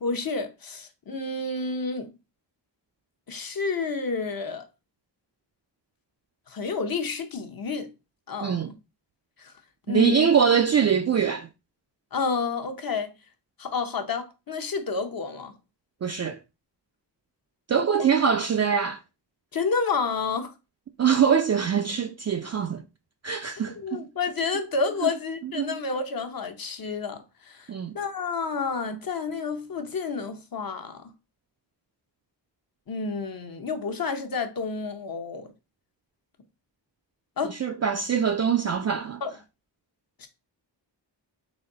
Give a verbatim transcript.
不是，嗯，是很有历史底蕴。嗯，离英国的距离不远。嗯 OK， 好，哦，好的，那是德国吗？不是，德国挺好吃的呀。真的吗？我喜欢吃体胖的。我觉得德国其实真的没有什么好吃的。嗯，那在那个附近的话，嗯，又不算是在东欧。你哦，是把西和东想反了。